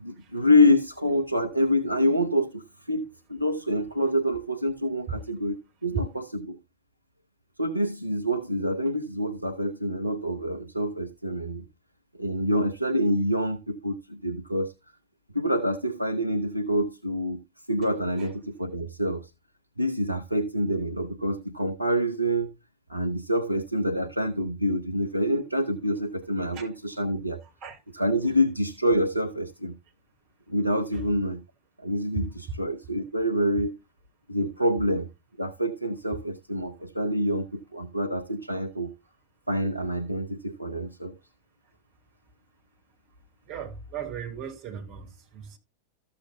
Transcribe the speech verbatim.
race, culture, and everything, and you want us to fit just to encloset all of us into one category. It's not possible. So this is what is I think this is what is affecting a lot of um, self-esteem in in young, especially in young people today, because people that are still finding it difficult to figure out an identity for themselves, this is affecting them a lot because the comparison and the self-esteem that they're trying to build. You know, if you're trying to build your self-esteem and you're going to social media, it can easily destroy your self-esteem without even knowing, and easily destroy it. So it's very, very it's a problem. It's affecting the self-esteem of especially young people and people that are still trying to find an identity for themselves. Yeah, that's very well said about you.